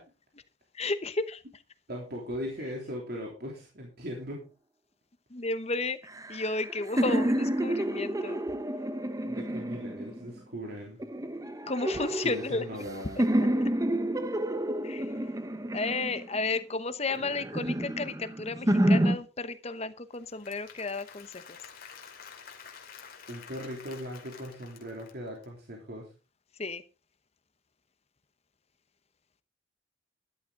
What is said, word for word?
Tampoco dije eso, pero pues entiendo. Siempre yo de que, wow, un descubrimiento. De que millennials descubren ¿Cómo funciona ciencia la... nueva. Eh, a ver, ¿cómo se llama la icónica caricatura mexicana de un perrito blanco con sombrero que daba consejos? Un perrito blanco con sombrero que da consejos. Sí.